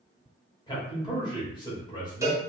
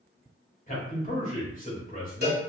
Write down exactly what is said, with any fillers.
"Captain Pershing," said the President.